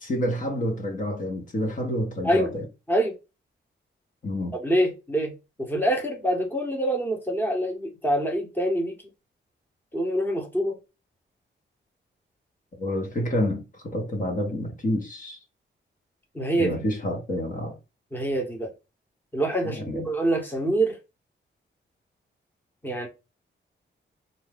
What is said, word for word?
تسيب الحبل وترجعه تاني، تسيب الحبل وترجعه ايوه تاني. ايوه. مم. طب ليه ليه وفي الاخر بعد كل ده، بعد ما تصليه على العيد تعلقيه تاني بيكي، تقومي روحي مخطوبه. والفكرة إنك اتخطبت بعدها مفيش، ما هي دي مفيش حرفيا. آه. ما هي دي بقى الواحد عشان كده يعني بيقول لك سمير يعني